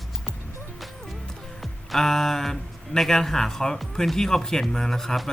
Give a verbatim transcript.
ในการหาพื้นที่ขอบเขตเมืองนะครับ